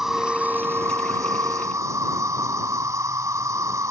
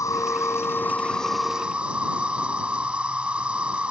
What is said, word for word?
(no speech)